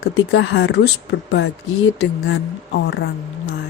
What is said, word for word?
ketika harus berbagi dengan orang lain.